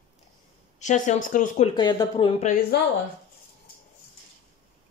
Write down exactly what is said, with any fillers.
Сейчас я вам скажу, сколько я до про импровизала.